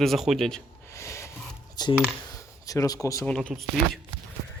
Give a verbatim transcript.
заходять ці, ці розкоси, воно тут стоїть.